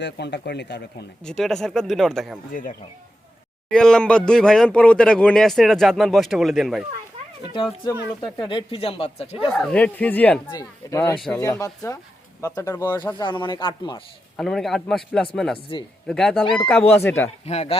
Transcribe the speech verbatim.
Contact করে নিতে পারবে ফোনে। জি, তো এটা স্যার দুই নম্বর দেখাম। জি দেখাও। সিরিয়াল নাম্বার দুই ভাইজান পরবর্তী এটা গড়ে নিয়ে আসছেন, এটা জাতমান বয়সটা বলে দেন ভাই। এটা হচ্ছে মূলত একটা রেড ফিজিয়ান বাচ্চা, ঠিক আছে? রেড ফিজিয়ান, জি এটা রেড ফিজিয়ান বাচ্চা। বাচ্চাটার বয়স আছে আনুমানিক আট মাস। আনুমানিক আট মাস প্লাস মাইনাস। জি, গায়ে তাহলে একটু কাবু আছে এটা। হ্যাঁ।